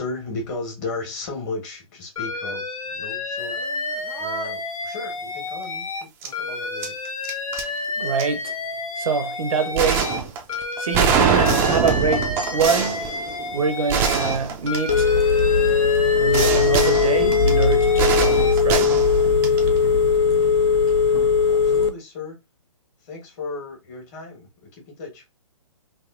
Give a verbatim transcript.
sir, because there's so much to speak of. No, so uh, sure, you can call me to talk about it later. Great. So in that way, see you. Have a great one. We're going to uh, meet another day in order to talk about this, right? Absolutely, sir. Thanks for your time. We keep in touch.